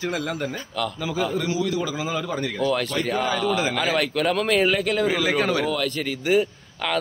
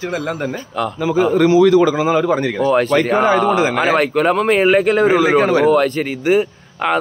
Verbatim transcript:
െല്ലാം തന്നെ നമുക്ക് റിമൂവ് ചെയ്ത് കൊടുക്കണം എന്നാണ് അവർ പറഞ്ഞിരിക്കുന്നത്. വൈക്കോലായതുകൊണ്ട് തന്നെ വൈക്കോലാകുമ്പോൾ മേളിലേക്കല്ലേ വരുള്ളൂ. ഓ അത് ശരി. ഇത്